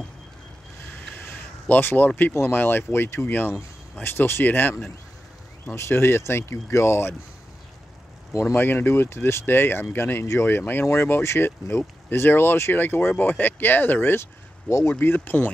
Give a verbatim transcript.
Lost a lot of people in my life way too young. I still see it happening. I'm still here, thank you God. What am I going to do with it to this day? I'm going to enjoy it. Am I going to worry about shit? Nope. Is there a lot of shit I can worry about? Heck yeah, there is. What would be the point?